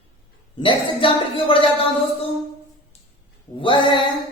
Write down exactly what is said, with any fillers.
next example की ओर बढ़ जाता हूं दोस्तों, वह है